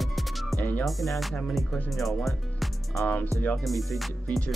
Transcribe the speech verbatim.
And y'all can ask how many questions y'all want. Um, so y'all can be featured featured